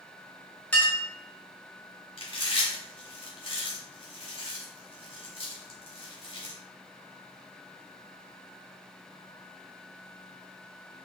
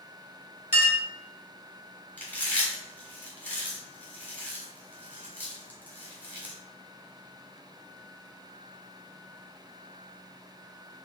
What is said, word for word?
(no speech)